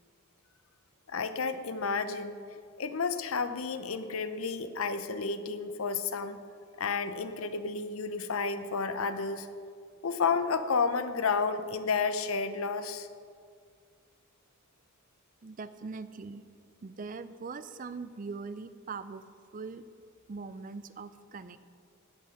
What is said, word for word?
I can imagine it must have been incredibly isolating for some and incredibly unifying for others who found a common ground in their shared loss. Definitely. There were some really powerful moments of connect.